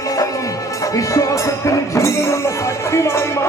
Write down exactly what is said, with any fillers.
വിശ്വാസത്തിന് ജീവനുള്ള സാക്ഷ്യമായി